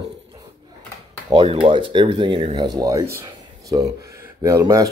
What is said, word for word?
All your lights, everything in here has lights. So now the master